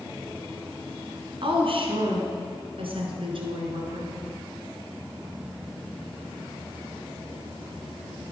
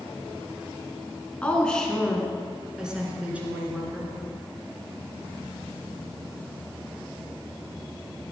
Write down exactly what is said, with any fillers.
Oh, sure, assented the Jury worker.